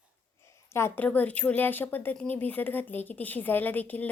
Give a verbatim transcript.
रात्रभर छोले अशा पद्धतीने भिजत घातले की ते शिजायला देखील